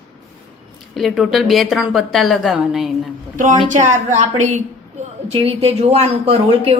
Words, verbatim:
એટલે ટોટલ બે ત્રણ પત્તા લગાવવાના એના પર, ત્રણ ચાર આપણે જેવી રીતે જોવાનું કે રોલ કેવો